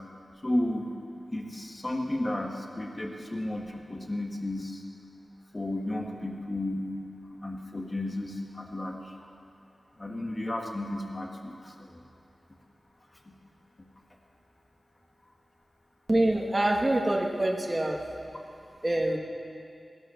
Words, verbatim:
So it's something that's created so much opportunities for young people and for Gen Zs at large. I don't know, do you have something to add to this? I mean, I agree with all the points you have um,